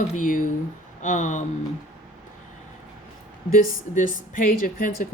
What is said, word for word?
of you, um, this this Page of Pentacles